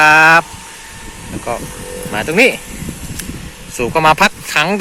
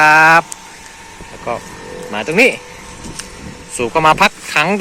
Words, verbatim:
ครับแล้วก็มาตรงนี้สูบก็มาพักถัง